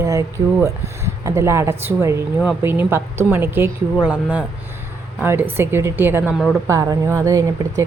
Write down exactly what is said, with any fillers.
Q അതെല്ലാം അടച്ചു കഴിഞ്ഞു. അപ്പോൾ ഇനിയും പത്ത് മണിക്ക് ക്യൂ ഉള്ളെന്ന് അവർ സെക്യൂരിറ്റിയൊക്കെ നമ്മളോട് പറഞ്ഞു. അത് കഴിഞ്ഞപ്പോഴത്തേക്ക്